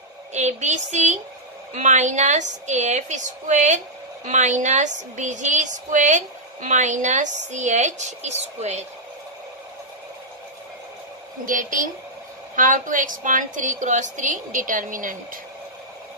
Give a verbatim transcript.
A B C minus A F square minus B G square minus C H square. Getting how to expand three cross three determinant.